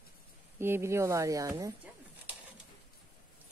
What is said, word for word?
Yiyebiliyorlar yani.